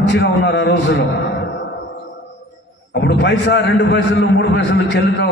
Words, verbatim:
మంచిగా ఉన్నారు ఆ రోజుల్లో. అప్పుడు పైసా రెండు పైసలు మూడు పైసలు చెల్లుతో